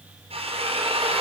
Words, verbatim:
(no speech)